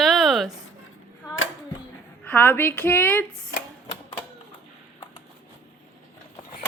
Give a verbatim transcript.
Hobby. Hobby kids?